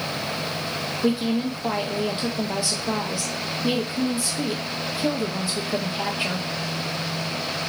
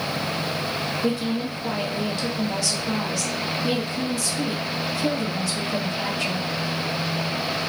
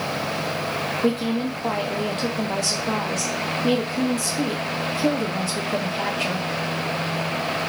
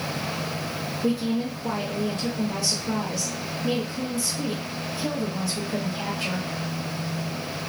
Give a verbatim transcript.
We came in quietly and took them by surprise, made a clean sweep, killed the ones we couldn't capture.